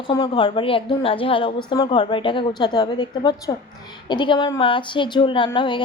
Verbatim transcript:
আমার ঘর বাড়ির একদম নাজেহাল অবস্থা, আমার ঘর বাড়িটাকে গোছাতে হবে। দেখতে পাচ্ছ এদিকে আমার মাছের ঝোল রান্না হয়ে গেছে।